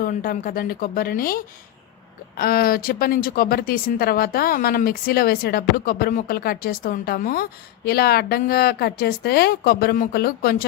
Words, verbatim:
ఉంటాం కదండి కొబ్బరిని. చిప్ప నుంచి కొబ్బరి తీసిన తర్వాత మనం మిక్సీలో వేసేటప్పుడు కొబ్బరి ముక్కలు కట్ చేస్తూ ఉంటాము. ఇలా అడ్డంగా కట్ చేస్తే కొబ్బరి ముక్కలు కొంచెం